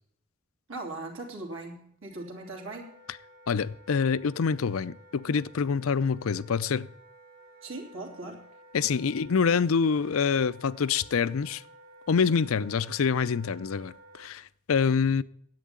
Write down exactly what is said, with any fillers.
Olá, está tudo bem? E tu também estás bem? Olha, eh, eu também estou bem. Eu queria te perguntar uma coisa, pode ser? Sim, pode, claro. É assim, i- ignorando eh, fatores externos, ou mesmo internos, acho que seriam mais internos agora. Hum,